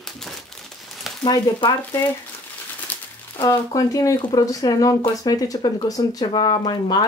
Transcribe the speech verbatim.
Mai departe, continui cu produsele non-cosmetice pentru că sunt ceva mai mari.